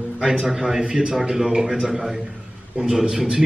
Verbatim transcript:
Ein Tag High, vier Tage Low, ein Tag High und so. Das funktioniert.